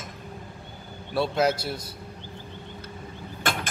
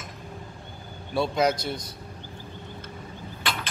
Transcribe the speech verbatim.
No patches.